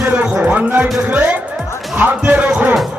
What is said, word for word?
রাখো, অন্যায় দেখলে হাতে রাখো।